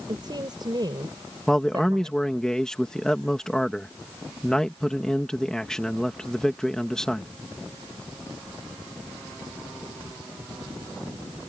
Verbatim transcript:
It seems to me... While the armies were engaged with the utmost ardor, night put an end to the action and left the victory undecided.